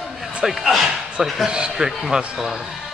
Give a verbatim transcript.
It's like, it's like a strict muscle out.